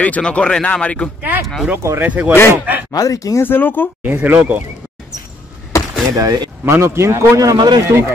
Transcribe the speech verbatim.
He dicho, no corre nada, marico. ¿Qué? Puro corre ese huevón. Madre, ¿quién es ese loco? ¿Quién es ese loco? Mano, ¿quién coño la madre es tú?